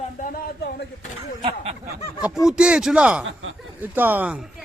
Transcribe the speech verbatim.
Kaputi sila. Ito.